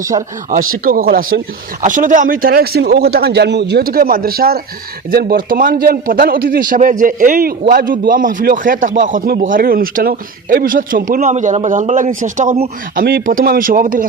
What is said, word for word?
শিক্ষকসকল আছেন আসলে আমি তারা ও কথা জানবো যেহেতুকে মাদ্রাসার যে বর্তমান যে প্রধান অতিথি হিসাবে যে এই ওয়াজু দোয়া মাহফিল খেয়ে থাকবা খতমে বুখারির অনুষ্ঠানও এই বিষয়ে সম্পূর্ণ আমি জানাবো জানবার লাগে চেষ্টা করবো। আমি প্রথমে আমি সভাপতির